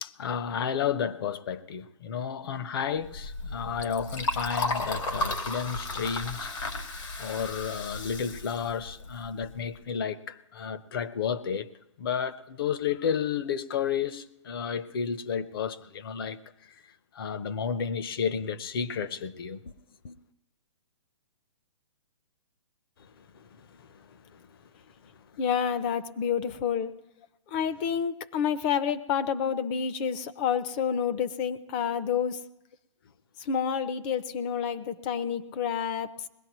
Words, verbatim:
Uh, I love that perspective. You know, on hikes, uh, I often find that uh, hidden streams or uh, little flowers uh, that makes me like uh, trek worth it. But those little discoveries, uh, it feels very personal. You know, like uh, the mountain is sharing their secrets with you. Yeah, that's beautiful. I think my favorite part about the beach is also noticing uh, those small details, you know, like the tiny crabs